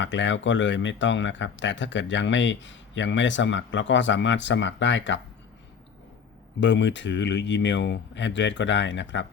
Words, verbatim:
สมัครแล้วก็เลยไม่ต้องนะครับแต่ถ้าเกิดยังไม่ยังไม่ได้สมัครเราก็สามารถสมัครได้กับเบอร์มือถือหรืออีเมล แอดเดรส ก็ได้นะครับ